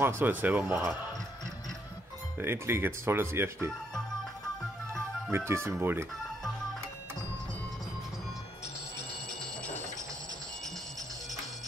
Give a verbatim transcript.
Ach so, jetzt selber machen. Ja, endlich, jetzt toll das erste. Mit den Symbolen.